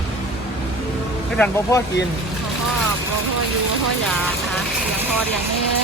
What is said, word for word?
ไม่ทันพ่อพ่อกินพ่อพ่อพ่ออยู่พ่ออยากค่ะเลี้ยงพ่อเลี้ยงแม่